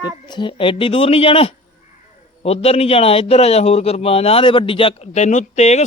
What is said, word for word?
ਕਿੱਥੇ ਐਡੀ ਦੂਰ ਨਹੀਂ ਜਾਣਾ, ਉਧਰ ਨਹੀਂ ਜਾਣਾ, ਇੱਧਰ ਆ ਜਾ। ਹੋਰ ਕੁਰਬਾਨ ਆ ਦੇ ਵੱਡੀ ਚੱਕ, ਤੈਨੂੰ ਤੇਗ